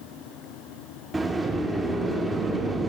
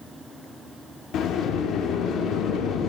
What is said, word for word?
(no speech)